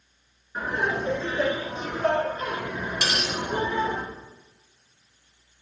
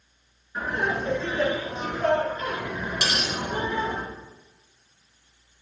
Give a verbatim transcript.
(no speech)